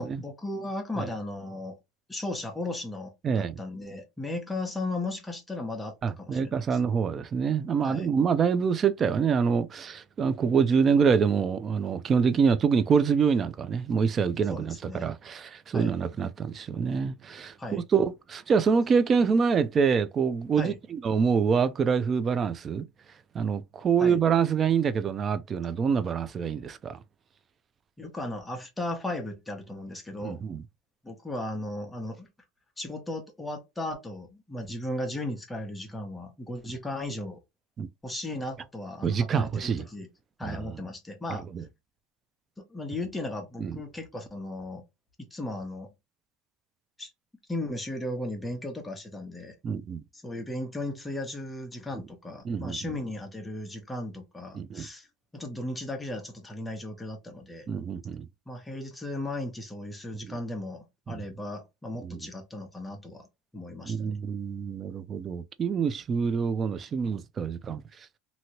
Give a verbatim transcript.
ね。僕はあくまではい。あの、商社、卸のえだっえ。たんで、メーカーさんはもしかしたらまだあったあ、かもしメーカーれないです。さんの方はですね。あ、まあ、はい。でも、まあ、だいぶ接待はね、あの、あここじゅうねんぐらいでも、あの、基本的には特に公立病院なんかはね、もう一切受けなくそうですね。なったから、そういうのははい。なくなったんですよね。はい。そうすると、じゃあその経験を踏まえて、こう、ごはい。自身が思うワークライフバランス、あの、こういうはい。バランスがいいんだけどなっていうのはどんなバランスがいいんですか？よくあの、アフターファイブってあると思うんですけど、うんうん。僕はあの、あの、仕事終わった後、まあ、自分が自由に使える時間はごじかん以上うん。欲しいなとは、あの、お時間働いて欲しい。る時、はい、思ってああ、まして。まあ、なるほど。とまあ、理由っていうのがうん。僕結構その、いつもあの、し勤務終了後に勉強とかしてたんで、うんうん。そういう勉強に費やす時間とか、うんうんうまあ趣味ん。に当てる時間とか、うんうん。ちょっと土日だけじゃちょっと足りない状況だったので、うんうんうん。まあ平日毎日そういう数時間でもあれば、まあもっと違ったのかなとは思いまうしたね。ん、なるほど。勤務終了後の趣味に使う時間。